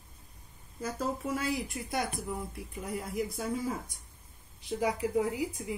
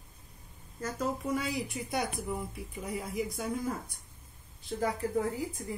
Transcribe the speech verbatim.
Iată o pun aici, uitați-vă un pic la ea, examinați. Și dacă doriți,